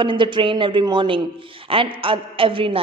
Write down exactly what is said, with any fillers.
in the train every morning and uh, every night.